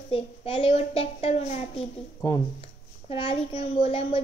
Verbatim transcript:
से। पहले वो ट्रैक्टर बनाती थी। कौन? फरारी का बोला